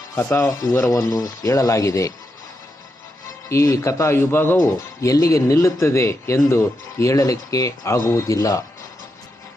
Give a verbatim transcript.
ಕಥಾ ವಿವರವನ್ನು ಹೇಳಲಾಗಿದೆ. ಈ ಕಥಾ ವಿಭಾಗವು ಎಲ್ಲಿಗೆ ನಿಲ್ಲುತ್ತದೆ ಎಂದು ಹೇಳಲಿಕ್ಕೆ ಆಗುವುದಿಲ್ಲ.